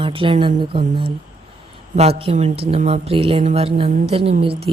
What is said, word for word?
మాట్లాడినందుకు వందనాలు. వాక్యం వింటున్న మా ప్రియులైన వారిని అందరినీ మీరు